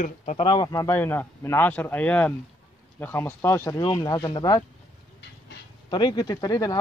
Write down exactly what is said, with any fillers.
تتراوح ما بين من عشر أيام لخمستاشر يوم لهذا النبات. طريقة التريد